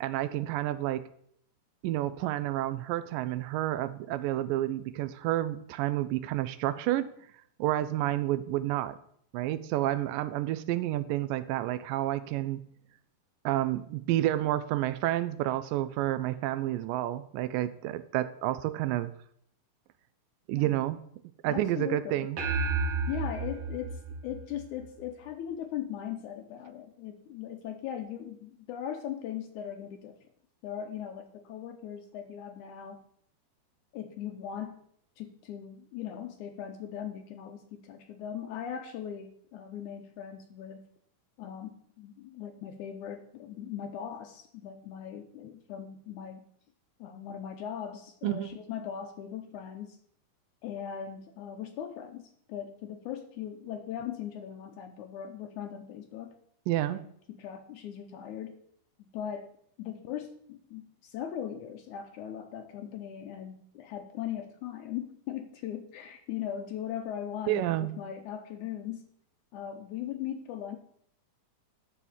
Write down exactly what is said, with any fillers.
and I can kind of like, you know, plan around her time and her av- availability because her time would be kind of structured, whereas mine would would not, right? So I'm I'm I'm just thinking of things like that, like how I can um, be there more for my friends, but also for my family as well. Like I that also kind of, you know, I think is a good thing. Yeah, it, it's it just it's it's having a different mindset about it. it. It's like, yeah, you there are some things that are going to be different. There are, you know, like the coworkers that you have now. If you want to to you know stay friends with them, you can always keep touch with them. I actually uh, remained friends with um, like my favorite, my boss, like my from my uh, one of my jobs. Mm-hmm. Uh, she was my boss. We were friends. And uh, we're still friends, but for the first few, like we haven't seen each other in a long time, but we're we're friends on Facebook. Yeah. Keep track. She's retired, but the first several years after I left that company and had plenty of time to, you know, do whatever I wanted yeah. with my afternoons, uh, we would meet for lunch.